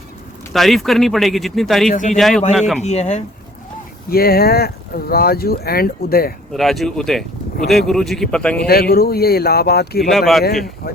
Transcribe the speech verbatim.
तारीफ करनी पड़ेगी, जितनी तारीफ की जाए उतना कम। ये है ये है राजू एंड उदय, राजू उदय, उदय गुरु जी की पतंग है। उदय गुरु ये इलाहाबाद की इलाहाबाद के